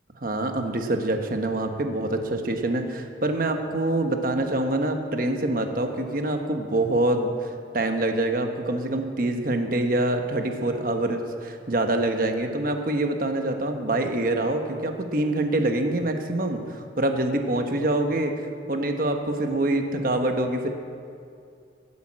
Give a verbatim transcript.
हाँ, अमृतसर जंक्शन है वहाँ पे, बहुत अच्छा स्टेशन है। पर मैं आपको बताना चाहूँगा ना, आप ट्रेन से मत आओ, क्योंकि ना आपको बहुत टाइम लग जाएगा, आपको कम से कम तीस घंटे या थर्टी फोर आवर्स ज़्यादा लग जाएंगे। तो मैं आपको ये बताना चाहता हूँ, बाय एयर आओ, क्योंकि आपको तीन घंटे लगेंगे मैक्सिमम, और आप जल्दी पहुँच भी जाओगे। और नहीं तो आपको फिर वही थकावट होगी फिर।